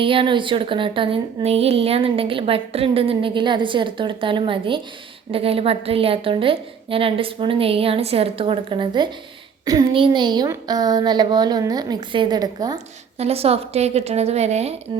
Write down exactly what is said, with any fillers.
നെയ്യാണ് ഒഴിച്ചു കൊടുക്കണം കേട്ടോ. നെയ്യില്ല എന്നുണ്ടെങ്കിൽ ബട്ടർ ഉണ്ടെന്നുണ്ടെങ്കിൽ അത് ചേർത്ത് കൊടുത്താലും മതി. എൻ്റെ കയ്യിൽ ബട്ടർ ഇല്ലാത്തതുകൊണ്ട് ഞാൻ രണ്ട് സ്പൂൺ നെയ്യാണ് ചേർത്ത് കൊടുക്കുന്നത്. ഈ നെയ്യും നല്ലപോലെ ഒന്ന് മിക്സ് ചെയ്തെടുക്കുക. നല്ല സോഫ്റ്റായി കിട്ടണത് വരെ